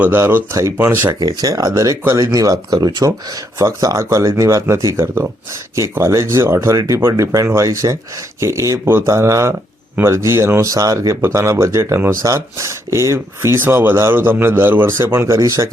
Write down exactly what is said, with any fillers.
વધારો થઈ પણ શકે છે. આ દરેક કોલેજની વાત કરું છું, ફક્ત આ કોલેજની વાત નથી કરતો કે કોલેજ ઓથોરિટી પર ડિપેન્ડ હોય છે કે એ પોતાના મરજી અનુસાર કે પોતાના બજેટ અનુસાર એ ફીસમાં વધારો તમને દર વર્ષે પણ કરી શકે.